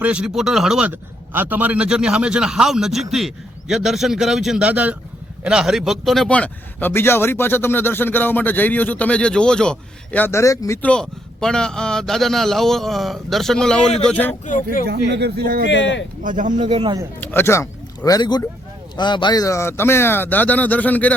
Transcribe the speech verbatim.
Press reporter Halvad આ તમારી નજરની સામે છે ને હાવ નજીકથી જે દર્શન કરાવી છે દાદા એના હરિભક્તોને પણ બીજા વરી પાછા તમને દર્શન કરાવવા માટે જઈ રહ્યો છું. તમે જે જોવો છો એ આ દરેક મિત્રો પણ દાદાના લાવો દર્શનનો લાવો લીધો છે. અચ્છા, વેરી ગુડ ભાઈ, તમે દાદાના દર્શન કર્યા.